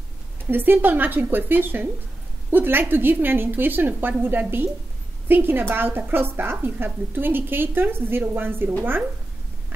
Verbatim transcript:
The simple matching coefficient would like to give me an intuition of what would that be. Thinking about a crosstab, you have the two indicators, zero, one, zero, one.